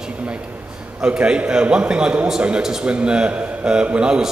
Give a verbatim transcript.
you can make. Okay, uh, one thing I'd also noticed when, uh, uh, when I was